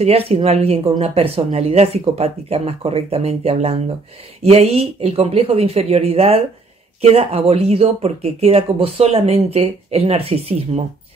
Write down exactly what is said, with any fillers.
sino alguien con una personalidad psicopática, más correctamente hablando. Y ahí el complejo de inferioridad queda abolido porque queda como solamente el narcisismo.